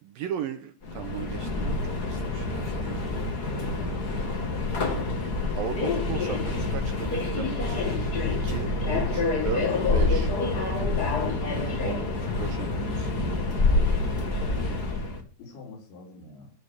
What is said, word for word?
Bir oyun tamam geçti. Çok basit bir şey. Avrupa Futbol Şampiyonası kaç yıldır düzenlenmiş? iki, üç, dört, beş. Hiç olması lazım ya.